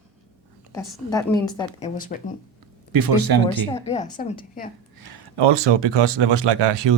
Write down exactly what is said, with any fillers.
That's that means that it was written before, before seventy. Se- yeah, seventy. Yeah. Also because there was like a huge